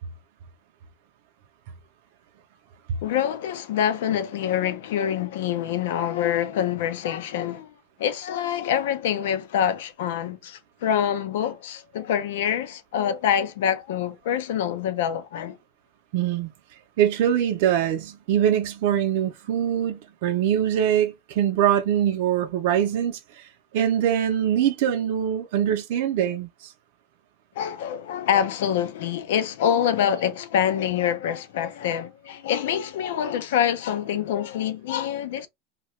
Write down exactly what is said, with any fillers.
Growth is definitely a recurring theme in our conversation. It's like everything we've touched on, from books to careers, uh, ties back to personal development. Hmm. It really does. Even exploring new food or music can broaden your horizons and then lead to new understandings. Absolutely. It's all about expanding your perspective. It makes me want to try something completely new this.